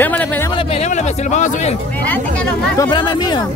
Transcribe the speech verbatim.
Démosle, démosle, démosle, si lo vamos a subir. Cómprame el mío.